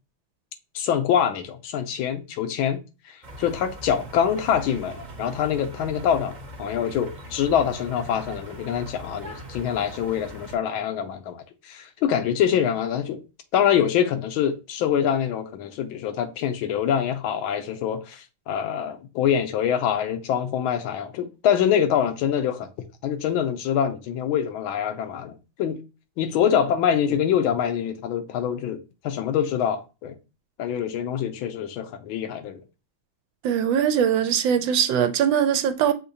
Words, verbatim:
算卦那种，算签求签，就是他脚刚踏进门，然后他那个他那个道长朋友就知道他身上发生了什么，就跟他讲啊，你今天来是为了什么事儿来啊，干嘛干嘛，就就感觉这些人啊，他就当然有些可能是社会上那种，可能是比如说他骗取流量也好，还是说呃博眼球也好，还是装疯卖傻也好，就但是那个道长真的就很，他就真的能知道你今天为什么来啊，干嘛的，就你你左脚迈进去跟右脚迈进去，他都他都就是他什么都知道，对。感觉有些东西确实是很厉害的人。对，我也觉得这些就是真的就是到